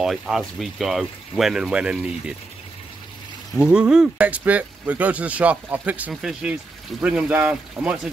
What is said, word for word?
as we go, when and when and needed. Woohoo! Next bit, we'll go to the shop, I'll pick some fishies, we'll bring them down. I might take